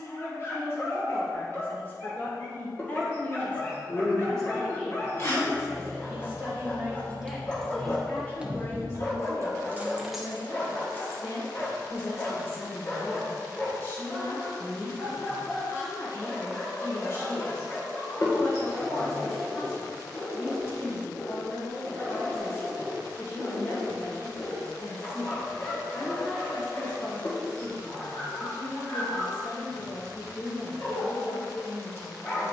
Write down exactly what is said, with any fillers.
She was a football practice and has forgotten he ever knew his son. He's twenty-eight and he says that he's studying night and day, but he's actually worried himself away by doing things I hate. Sin, who's just turned seven years old, she's not weeping. She's not angry, even though she is. But her response is constant. You tease me horribly and always insult me, but you would never do anything like this in secret. I'm the kind of person who's fun with two people, but you have taken on seven girls who do not, without any attempt to